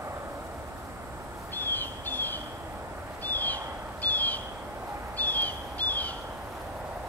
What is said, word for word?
(no speech)